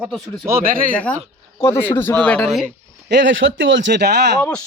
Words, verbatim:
কত ছোট ছোট ও ব্যাটারি দেখা কত ছোট ছোট ব্যাটারি। এ ভাই সত্যি বলছো এটা?